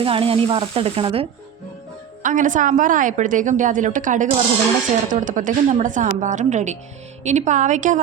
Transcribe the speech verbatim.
ഇതാണ് ഞാൻ ഈ വറുത്തെടുക്കണത്. അങ്ങനെ സാമ്പാർ ആയപ്പോഴത്തേക്കും അതിലോട്ട് കടുക് വറുത്തതും കൂടെ ചേർത്ത് കൊടുത്തപ്പോഴത്തേക്കും നമ്മുടെ സാമ്പാറും റെഡി. ഇനി പാവയ്ക്ക